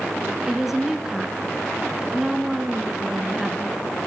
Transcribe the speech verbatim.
It is in your car. No one will be pulling it up.